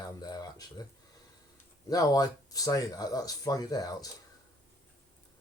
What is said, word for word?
down there actually. Now I say that, that's thrown out.